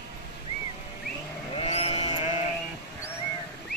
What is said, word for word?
(no speech)